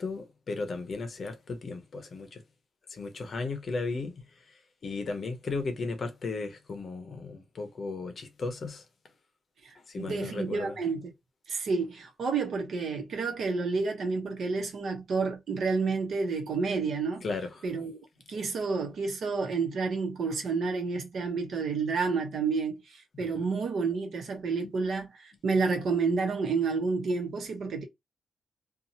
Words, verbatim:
harto, pero también hace harto tiempo, hace muchos, hace muchos años que la vi. Y también creo que tiene partes como un poco chistosas, si mal no recuerdo. Definitivamente. Sí, obvio porque creo que lo liga también porque él es un actor realmente de comedia, ¿no? Claro, Pero quiso, quiso entrar, incursionar en este ámbito del drama también, pero ujú, muy bonita esa película. Me la recomendaron en algún tiempo, sí, porque